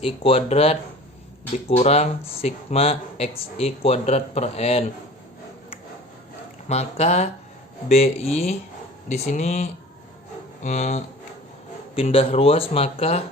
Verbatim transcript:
I kuadrat dikurang sigma xi kuadrat per n. Maka bi di sini eh, pindah ruas, maka